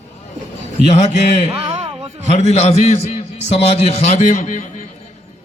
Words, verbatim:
यहाँ के हर दिल अजीज समाजी खादिम